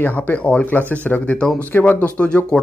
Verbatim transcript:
यहाँ पे all classes रख देता हूँ। उसके बाद दोस्तों जो